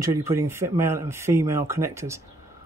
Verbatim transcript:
Really putting male and female connectors